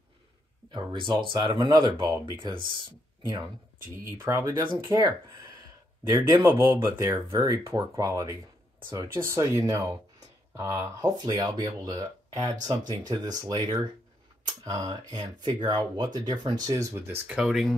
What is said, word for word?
uh, results out of another bulb because, you know, G E probably doesn't care. They're dimmable, but they're very poor quality. So just so you know, uh, hopefully I'll be able to add something to this later uh, and figure out what the difference is with this coating.